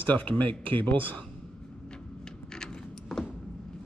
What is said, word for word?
stuff to make cables.